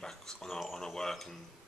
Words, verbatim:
back on our on our work and